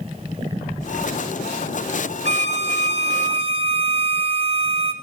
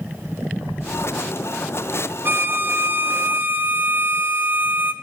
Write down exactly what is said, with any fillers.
(no speech)